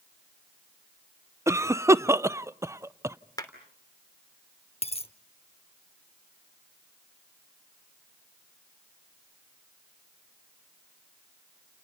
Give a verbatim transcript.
(no speech)